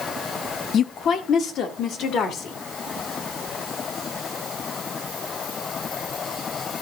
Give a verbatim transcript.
You quite mistook Mister Darcy.